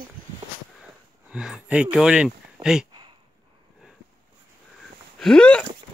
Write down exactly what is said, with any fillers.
Hey, Gordon. Hey.